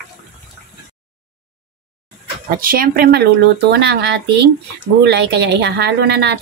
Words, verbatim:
At syempre maluluto na ang ating gulay kaya ihahalo na natin